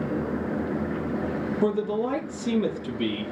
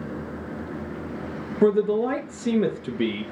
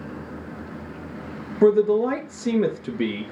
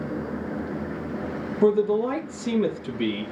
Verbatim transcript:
For the delight seemeth to be